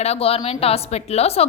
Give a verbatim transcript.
ఇక్కడ గవర్నమెంట్ హాస్పిటల్లో సో